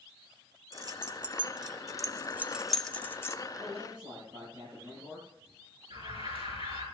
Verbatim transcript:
A landslide by Captain Lindgren.